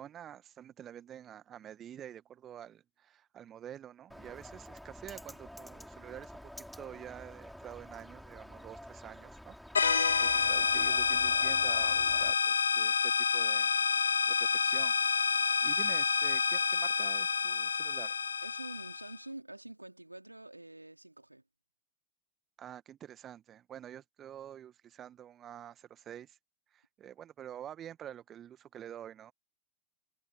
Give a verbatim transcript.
sanamente la venden a, a medida y de acuerdo al, al modelo, ¿no? Y a veces escasea cuando tu celular es un poquito ya entrado en años, digamos dos, tres años, ¿no? Entonces hay que ir de tienda en tienda a buscar este, este tipo de, de protección. Y dime, este, ¿qué, qué marca es tu celular? Es un Samsung A cincuenta y cuatro eh, cinco G. Ah, qué interesante. Bueno, yo estoy utilizando un A cero seis. Eh, bueno, pero va bien para lo que el uso que le doy, ¿no?